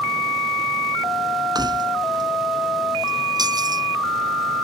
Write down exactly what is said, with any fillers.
(no speech)